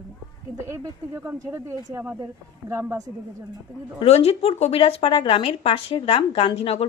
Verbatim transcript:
কিন্তু এই ব্যক্তি যখন ছেড়ে দিয়েছে আমাদের গ্রামবাসীদের জন্য। রঞ্জিতপুর কবিরাজপাড়া গ্রামের পাশের গ্রাম গান্ধীনগর